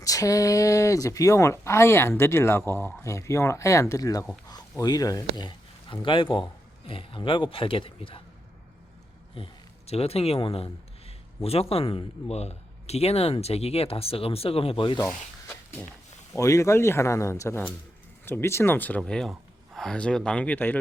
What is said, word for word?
채 이제 비용을 아예 안 들이려고 예, 비용을 아예 안 들이려고 오일을 예, 안 갈고 예, 안 갈고 팔게 됩니다. 예, 저 같은 경우는 무조건 뭐 기계는 제 기계 다 썩음썩음해 보이도 예, 오일 관리 하나는 저는 좀 미친놈처럼 해요. 아, 저 낭비다 이럴